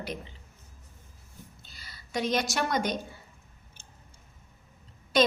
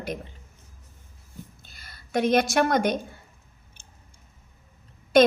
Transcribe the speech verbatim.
Table. तर याच्यामध्ये